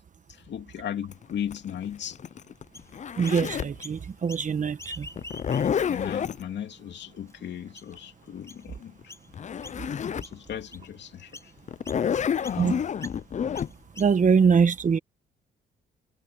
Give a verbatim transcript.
Hope you had a great night. Yes, I did. How was your night too? Yeah, my night was okay. It was good. Um, it was quite interesting. Sure. That's very nice to hear.